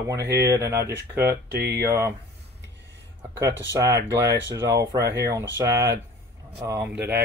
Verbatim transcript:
I went ahead and I just cut the uh, I cut the side glasses off right here on the side um, that